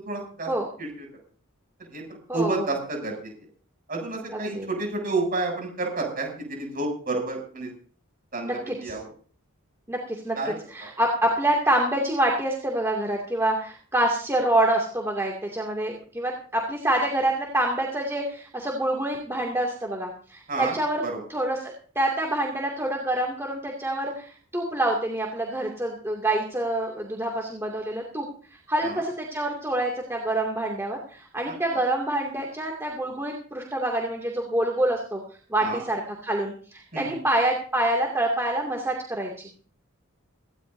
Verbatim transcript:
थोडासा हो, जास्त चिडचिड करतात. तर हे तर हो, खूपच हो. जास्त गरजेचे आहे. अजून असे काही अगदी. छोटे-छोटे उपाय आपण करतात का, की जेणे झोप बरोबर म्हणजे चांगल्यापैकी नक्कीच. यावं? नक्कीच, काय नक्कीच. करतात? आप आपल्या तांब्याची वाटी असते बघा घरात किंवा काचचे रॉड असतो बघा एक त्याच्यामध्ये किंवा आपली साध्या घरातलं तांब्याचं जे असं गुळगुळीत भांडं असतं बघा, हां, त्याच्यावर बरोबर. थोडंसं त्या त्या भांड्याला थोडं गरम करून त्याच्यावर तूप लावते मी आपलं घरचं अ, गाईचं दुधापासून बनवलेलं तूप. हां, हलकसं त्याच्यावर चोळायचं त्या गरम भांड्यावर आणि त्या अच्छा. गरम भांड्याच्या त्या गुळगुळीत पृष्ठभागाने म्हणजे जो गोल-गोल असतो हां. वाटीसारखा खालून, हं, त्यानी हं. पाया पायाला तळपायाला मसाज करायची.